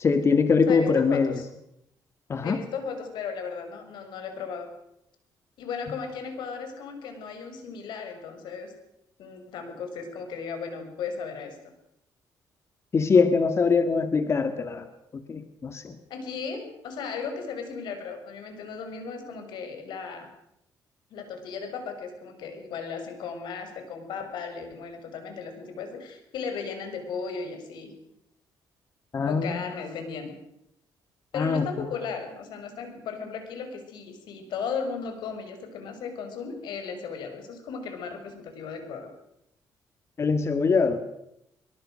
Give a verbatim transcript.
Se tiene que O abrir sea, he como por el visto medio. fotos. He Ajá. visto fotos, pero la verdad no, no, no lo he probado. Y bueno, como aquí en Ecuador es como que no hay un similar, entonces mm, tampoco sé, es como que diga, bueno, puedes saber a esto. Y sí, es que no sabría cómo explicártela, porque no sé. Aquí, o sea, algo que se ve similar, pero obviamente no es lo mismo, es como que la, la tortilla de papa, que es como que igual la hacen con masa, con papa, le muelen totalmente, las hacen tipo así, y le rellenan de pollo y así, o Ah, carne, dependiendo. Pero no ah, es tan ok. popular, o sea, no es tan, por ejemplo, aquí lo que sí, sí todo el mundo come y es lo que más se consume, el encebollado. Eso es como que lo más representativo de Ecuador. El encebollado.